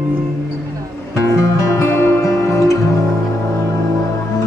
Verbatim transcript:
(no speech)